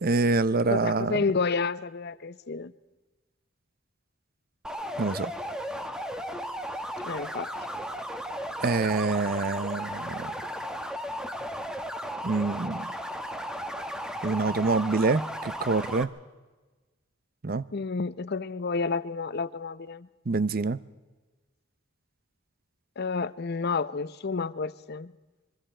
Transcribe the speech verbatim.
E Questa cosa allora ingoiata per la Cristina. non lo so. Eh, sì. È mm, un'automobile che corre, no? Mm, e cosa ingoia l'autimo- l'automobile? Benzina? Eh, no, consuma forse.